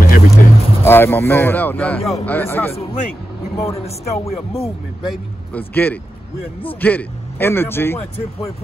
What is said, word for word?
Everything. All right, my man. Out now. Yo, yo, I, this I hustle got... link. We more than a store. We a movement, baby. Let's get it. We a movement. Let's get it. Energy. ten point